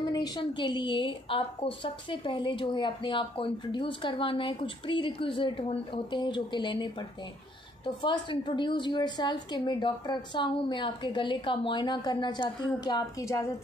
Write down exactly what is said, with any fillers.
Examination के लिए आपको सबसे पहले जो है अपने आप को इंट्रोड्यूस करवाना है। कुछ प्री रिक्विजिट होते हैं जो कि लेने पड़ते हैं। तो फर्स्ट इंट्रोड्यूस योरसेल्फ कि मैं डॉक्टर अक्सा हूँ, मैं आपके गले का मुआयना करना चाहती हूँ, क्या आपकी इजाज़त